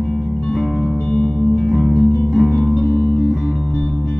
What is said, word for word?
(no speech)